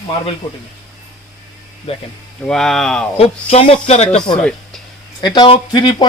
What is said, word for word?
Marble coating দেখেন, wow খুব চমৎকার একটা প্রোডাক্ট। এটাও থ্রি